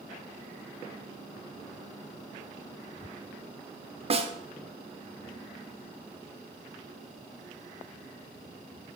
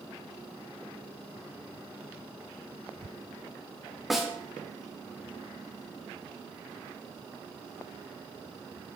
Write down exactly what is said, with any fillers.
(no speech)